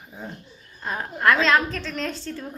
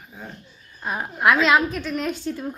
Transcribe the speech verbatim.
আমি আম কেটে নিয়ে এসেছি, তুমি